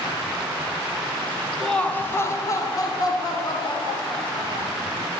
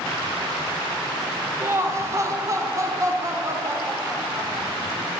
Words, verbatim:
(no speech)